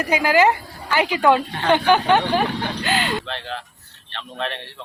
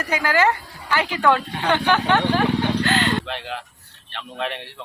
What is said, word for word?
Tingnan rin. Ay, kiton. Yam nung nga rin